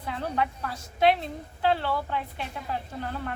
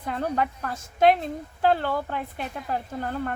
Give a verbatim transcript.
But first time ఇంత లో ప్రైస్కి అయితే పెడుతున్నాను.